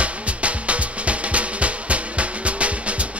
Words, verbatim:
(no speech)